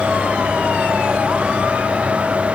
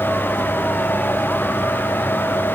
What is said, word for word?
(no speech)